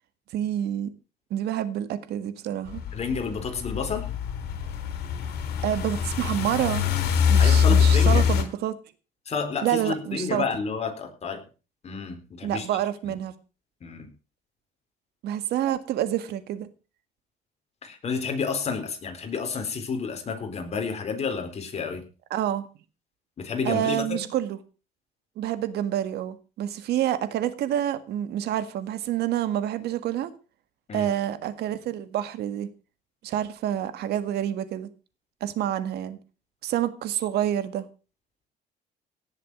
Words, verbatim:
دي دي بحب الأكلة دي بصراحة. رنجة بالبطاطس بالبصل. آه بطاطس محمرة، ايوه مش مش سلطة رنجة. سلطة بالبطاطس. س... لا لا في لا لا، سلطة مش رنجة بقى سلطة. اللي هو تقطعي. امم ما لا تحبيش. بقرف منها، امم بحسها بتبقى زفرة كده. طب انت بتحبي اصلا الأس... يعني بتحبي اصلا السي فود والاسماك والجمبري والحاجات دي ولا مالكيش فيها قوي؟ اه. بتحبي جمبري آه، مش مثلا؟ كله. بحب الجمبري اه، بس في اكلات كده م- مش عارفة، بحس ان انا ما بحبش اكلها. امم آه، اكلات البحر دي، مش عارفة، حاجات غريبة كده اسمع عنها يعني. السمك الصغير ده.